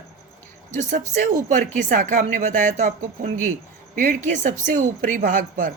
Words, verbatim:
जो सबसे ऊपर की शाखा हमने बताया तो आपको फुनगी, पेड़ के सबसे ऊपरी भाग पर